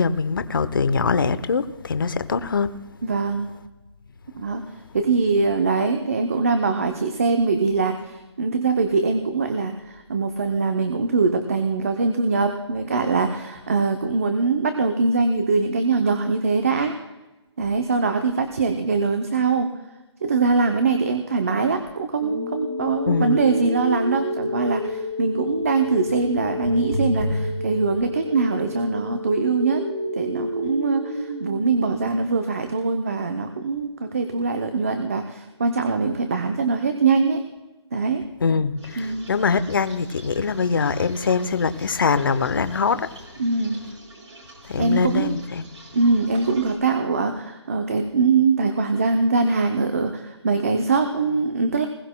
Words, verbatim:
Giờ mình bắt đầu từ nhỏ lẻ trước thì nó sẽ tốt hơn. Vâng. Đó. Thế thì đấy, thì em cũng đang bảo hỏi chị xem, bởi vì là thực ra bởi vì em cũng gọi là một phần là mình cũng thử tập tành có thêm thu nhập, với cả là uh, cũng muốn bắt đầu kinh doanh thì từ những cái nhỏ nhỏ như thế đã. Đấy, sau đó thì phát triển những cái lớn sau. Chứ thực ra làm cái này thì em thoải mái lắm, cũng không không có ừ. vấn đề gì lo lắng đâu. Chẳng qua là mình cũng đang thử xem là đang nghĩ xem là cái hướng cái cách nào để cho nó tối ưu nhất, để nó cũng uh, vốn mình bỏ ra nó vừa phải thôi, và nó cũng có thể thu lại lợi nhuận, và quan trọng là mình phải bán cho nó hết nhanh ấy. Đấy. Ừ. Nếu mà hết nhanh thì chị nghĩ là bây giờ em xem xem là cái sàn nào mà nó đang hot á. Ừ. Thì em, em lên đây em xem. Ừ, em cũng có tạo uh, cái tài khoản gian gian hàng ở mấy cái shop, tức là